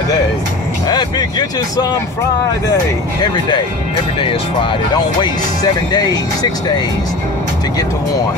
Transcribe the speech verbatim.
Day. Happy Get You Some Friday. Every day, every day is Friday. Don't wait seven days, six days to get to one.